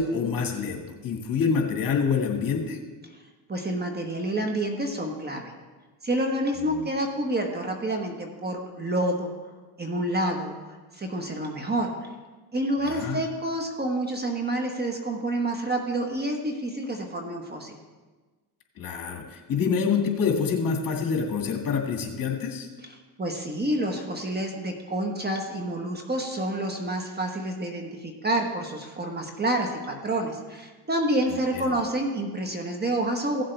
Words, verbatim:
o más lento? ¿Influye el material o el ambiente? Pues el material y el ambiente son clave. Si el organismo queda cubierto rápidamente por lodo en un lado, se conserva mejor. En lugares Ajá. secos con muchos animales se descompone más rápido y es difícil que se forme un fósil. Claro. Y dime, ¿hay algún tipo de fósil más fácil de reconocer para principiantes? Pues sí, los fósiles de conchas y moluscos son los más fáciles de identificar por sus formas claras y patrones. También se Entiendo. reconocen impresiones de hojas o